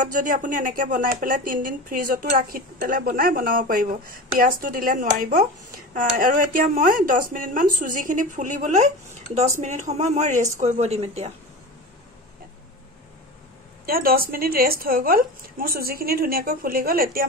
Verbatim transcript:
যদি আপুনি এনেকে বনাই পেলাই তিন দিন ফ্ৰিজতো ৰাখি পেলাই বনাই বনাব পাৰিব পিয়াজটো দিলে নোৱাৰিব আৰু এতিয়া মই দহ মিনিট মান সুজিখিনি ফুলিবলৈ দহ মিনিট সময় মই ৰেষ্ট কৰিব দিম এতিয়া এতিয়া দহ মিনিট ৰেষ্ট হৈ গল মোৰ সুজিখিনি ধুনিয়াকৈ ফুলি গল এতিয়া